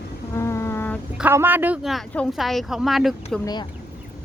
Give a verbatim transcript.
เขามาดึกอ่ะชงชัยเขามาดึกช่วงนี้